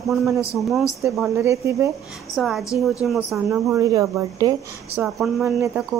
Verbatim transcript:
आपण मैंने समस्ते भलरे थे। सो आज हूँ मो सान भौणीर बर्थडे। सो आपण मैंने ताको